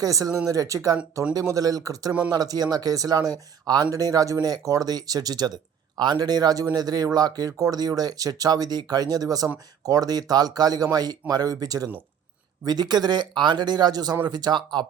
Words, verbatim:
കേസിൽ നിന്ന് രക്ഷിക്കാൻ തൊണ്ടിമുതലിൽ കൃത്രിമം നടത്തിയെന്ന കേസിലാണ് ആന്റണി രാജുവിനെ കോടതി ശിക്ഷിച്ചത്. ആന്റണി രാജുവിനെതിരെയുള്ള കീഴ്ക്കോടതിയുടെ ശിക്ഷാവിധി കഴിഞ്ഞ ദിവസം കോടതി താൽക്കാലികമായി മരവിപ്പിച്ചിരുന്നു. വിധിക്കെതിരെ ആന്റണി രാജു സമർപ്പിച്ച